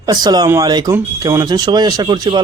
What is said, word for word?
আসসালামু আলাইকুম, কেমন আছেন সবাই? আশা করছি